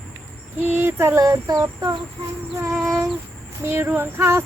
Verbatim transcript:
ที่เจริญเติบโตแข็งแรงมีรวงข้าว